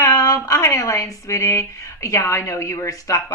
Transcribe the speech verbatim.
Um, hi Elaine, sweetie. Yeah, I know you were stuck